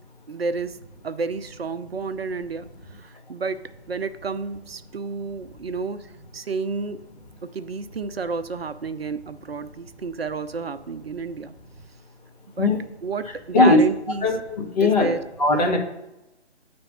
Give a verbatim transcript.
There is a very strong bond in India. But when it comes to, you know, saying, okay, these things are also happening in abroad, these things are also happening in India. But Mm. what Yeah, it's guarantees important to gain is a there? broaden